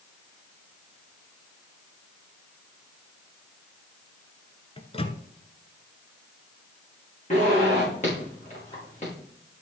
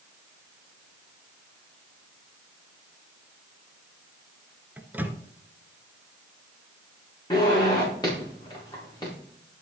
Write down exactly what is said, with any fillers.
(no speech)